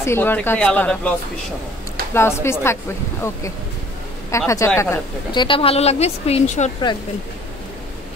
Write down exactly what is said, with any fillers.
silver কাজ আলাদা blouse piece সহ ব্লাউজ পিস থাকবে ওকে এক হাজার টাকা যেটা ভালো লাগবে স্ক্রিনশট রাখবেন